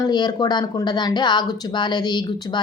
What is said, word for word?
ఏరుకోవడానికి ఉండదండి. ఆ గుచ్చు బాలేదు, ఈ గుచ్చు బాలేదు